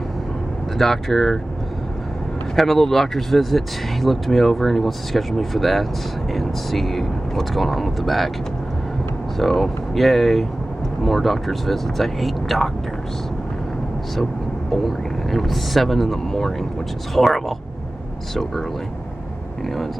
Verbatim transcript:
the doctor, had my little doctor's visit. He looked me over and he wants to schedule me for that and see what's going on with the back. So, yay, more doctor's visits. I hate doctors. So boring. It was seven in the morning, which is horrible. So early. Anyways,